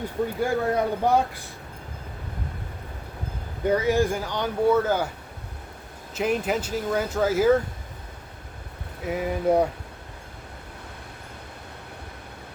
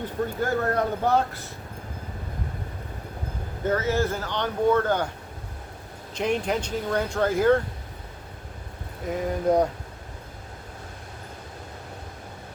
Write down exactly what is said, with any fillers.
It's pretty good right out of the box. There is an onboard uh, chain tensioning wrench right here, and uh,